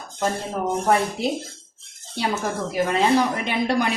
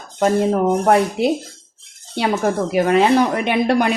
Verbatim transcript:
അപ്പം നീ നോമ്പായിട്ട് നമുക്കത് തൂക്കി വെക്കണം. ഞാൻ രണ്ട് മണി